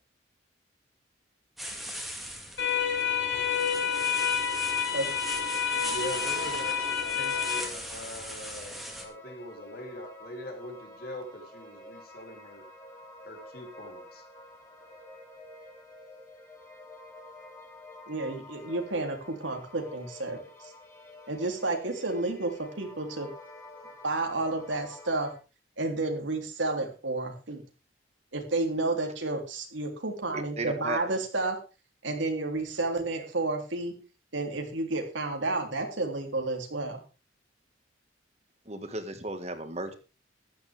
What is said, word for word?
Yeah, you're paying a coupon clipping service. And just like it's illegal for people to buy all of that stuff and then resell it for a fee. If they know that you're you're couponing to buy the stuff and then you're reselling it for a fee, then if you get found out, that's illegal as well. Well, because they're supposed to have a merch